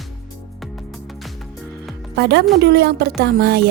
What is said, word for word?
Pada modul yang pertama